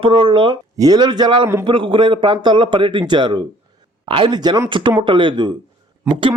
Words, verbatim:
అప్పుల్లో ఏలేరు జలాల ముంపునకు గురైన ప్రాంతాల్లో పర్యటించారు. ఆయన జనం చుట్టుముట్టలేదు. ముఖ్యమంత్రి